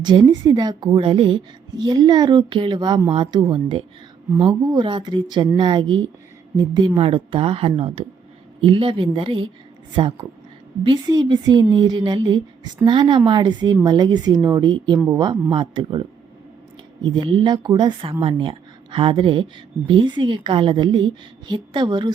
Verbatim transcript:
ಜನಿಸಿದ ಕೂಡಲೇ ಎಲ್ಲರೂ ಕೇಳುವ ಮಾತು ಒಂದೇ, ಮಗು ರಾತ್ರಿ ಚೆನ್ನಾಗಿ ನಿದ್ದೆ ಮಾಡುತ್ತಾ ಅನ್ನೋದು. ಇಲ್ಲವೆಂದರೆ ಸಾಕು, ಬಿಸಿ ಬಿಸಿ ನೀರಿನಲ್ಲಿ ಸ್ನಾನ ಮಾಡಿಸಿ ಮಲಗಿಸಿ ನೋಡಿ ಎಂಬುವ ಮಾತುಗಳು. ಇದೆಲ್ಲ ಕೂಡ ಸಾಮಾನ್ಯ. ಆದರೆ ಬೇಸಿಗೆ ಕಾಲದಲ್ಲಿ ಹೆತ್ತವರು